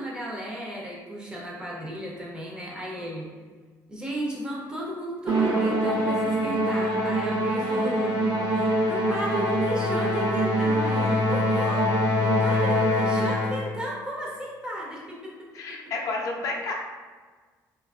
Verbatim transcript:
a galera e puxando a quadrilha também, né? Aí ele, gente, vamos todo mundo tomar então pra se esquentar. Aí a Bia falou, o padre não deixou de esquentar. O padre não deixou de esquentar? Como assim, padre? É quase um pecado.